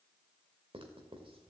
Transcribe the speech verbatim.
(no speech)